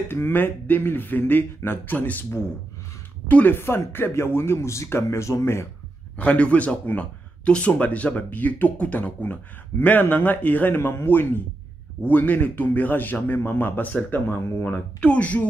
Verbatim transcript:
mai deux mille vingt-deux na Johannesburg. Tous les fans club ya Wenge Musique à Maison Mère. Rendez-vous à kuna. To somba déjà ba billet to kuta na kuna. Mère nanga Irène Mamweni. Wenge ne tombera jamais maman. Basalta mango wana. Toujours